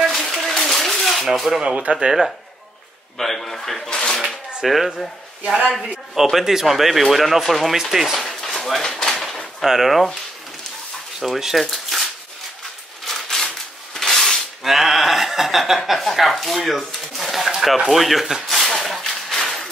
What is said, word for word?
No, pero me gusta tela. Vale, con el fresco. Sí, sí. Y ahora el... Open this one, baby. We don't know for whom is this. Why? I don't know. So we check. Ah, capullos. Capullos.